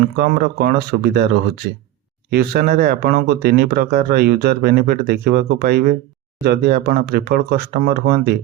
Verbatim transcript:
ଇନକମ୍ର କ'ଣ ସୁବିଧା ରହୁଛି। ୟୁସାନାରେ ଆପଣଙ୍କୁ ତିନି ପ୍ରକାରର ୟୁଜର ବେନିଫିଟ୍ ଦେଖିବାକୁ ପାଇବେ। ଯଦି ଆପଣ ପ୍ରିଫର୍ଡ କଷ୍ଟମର ହୁଅନ୍ତି